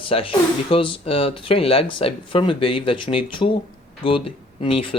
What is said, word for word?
session because uh, to train legs I firmly believe that you need two good knee flexors.